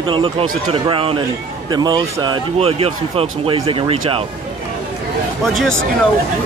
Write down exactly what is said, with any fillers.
Been a little closer to the ground than, than most. Uh, if you would, give some folks some ways they can reach out. Well, just, you know,